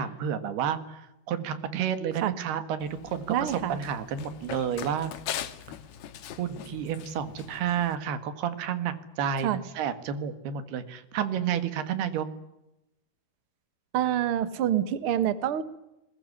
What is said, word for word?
ถามเผื่อแบบว่าคนทั้งประเทศเลยได้ไหมคะตอนนี้ทุกคนก็ประสบปัญหากันหมดเลยว่าฝุ่น พี เอ็ม สองจุดห้า ค่ะก็ค่อนข้างหนักใจมันแสบจมูกไปหมดเลยทำยังไงดีคะท่านนายกฝุ่น พี เอ็ม เนี่ยต้อง